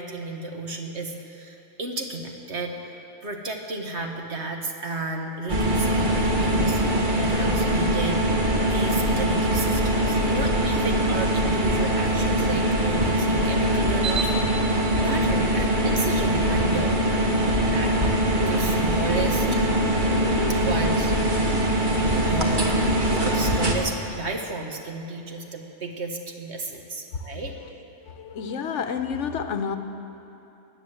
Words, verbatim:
everything in the ocean is interconnected, protecting habitats and reducing predators that helps maintain these delicate systems. You know, even our individual actions like reducing chemical runoff matter, and it's such a reminder that the smallest ones, uh, the smallest life forms can teach us the biggest lessons, right? Yeah, and you know the another